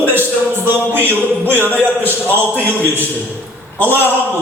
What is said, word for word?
on beş Temmuz'dan bu yıl bu yana yaklaşık altı yıl geçti. Allah'a hamdolsun.